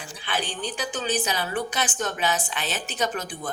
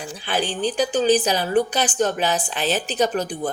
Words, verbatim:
Hal ini tertulis dalam Lukas dua belas ayat tiga puluh dua.